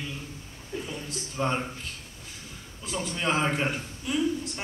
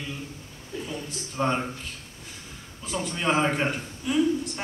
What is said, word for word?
konstverk och sånt som vi gör här ikväll. Mm.